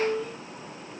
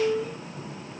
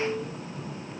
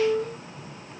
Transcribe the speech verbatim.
(no speech)